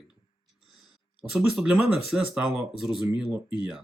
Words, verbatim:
Особисто для мене все стало зрозуміло і ясно.